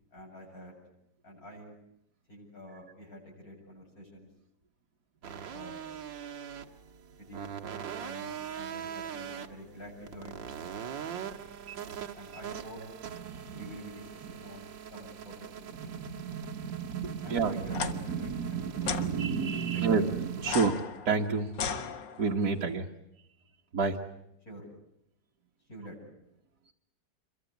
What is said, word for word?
and I had, and I think uh, we had a great conversations uh, with you, and I'm very glad you joined, and I hope we will be discussing on some important and Yeah, vital yes, regarding. sure. Thank you. We'll meet again. Bye. Sure. See you later.